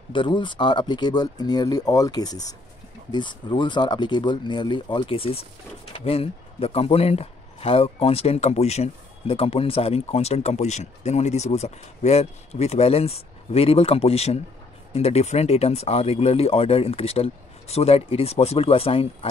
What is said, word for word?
The rules are applicable in nearly all cases. These rules are applicable in nearly all cases when the component have constant composition. The components are having constant composition, then only these rules are. Where with valence variable composition in the different atoms are regularly ordered in crystal, so that it is possible to assign